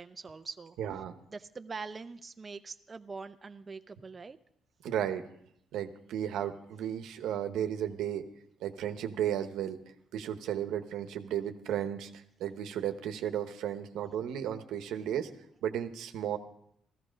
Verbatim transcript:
times also. Yeah, That's the balance makes a bond unbreakable, right? right. Like we have, we sh- uh, there is a day like Friendship Day as well. We should celebrate Friendship Day with friends. Like we should appreciate our friends not only on special days but in small